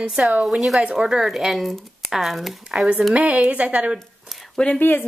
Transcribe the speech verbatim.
And so when you guys ordered, and um, I was amazed, I thought it would, wouldn't be as